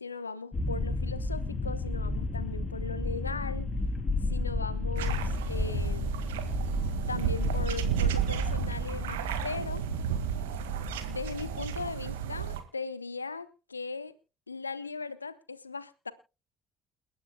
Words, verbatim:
si no vamos por lo filosófico, si no vamos también por lo legal, si no vamos eh, también por lo profesional, pero desde mi punto de vista te diría que la libertad es bastante